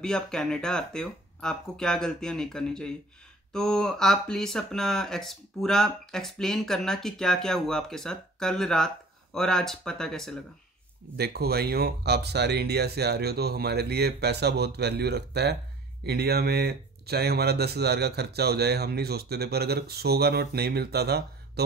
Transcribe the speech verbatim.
अभी आप कनाडा आते हो, आपको क्या गलतियां नहीं करनी चाहिए। तो आप प्लीज़ अपना एक्स पूरा एक्सप्लेन करना कि क्या क्या हुआ आपके साथ कल रात और आज पता कैसे लगा। देखो भाइयों, आप सारे इंडिया से आ रहे हो तो हमारे लिए पैसा बहुत वैल्यू रखता है। इंडिया में चाहे हमारा दस हज़ार का खर्चा हो जाए, हम नहीं सोचते थे, पर अगर सौ का नोट नहीं मिलता था तो